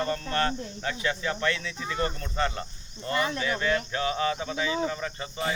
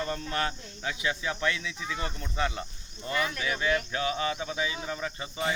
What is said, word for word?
రక్షస్య పై నుంచి దిగు ఒక మూడు సార్లు ఓం దేవేభ్యో ఆతపద ఇంద్ర వృక్షస్వాయ